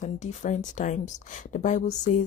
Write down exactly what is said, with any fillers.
and different times. The Bible says